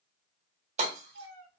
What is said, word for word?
(no speech)